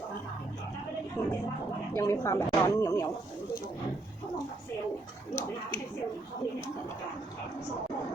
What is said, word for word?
ยังมีความแบบร้อนเหนียวเหนียว